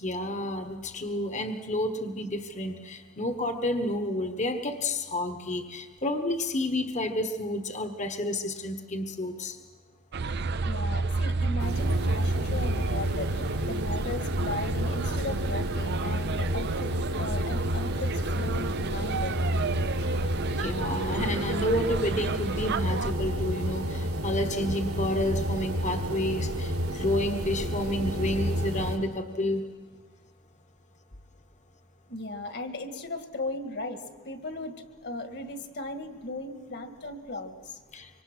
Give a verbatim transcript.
Yeah, that's true. And clothes would be different. No cotton, no wool. They are get soggy. Probably seaweed fiber suits or pressure resistant skin suits. Yeah, see, imagine a fashion show in water, the models gliding instead of walking, and outfits uh, and outfits floating behind them. Yeah, and underwater weddings would be magical too, you know. Color changing corals forming pathways, glowing fish forming rings around the couple. Yeah, and instead of throwing rice, people would uh, release tiny glowing plankton clouds.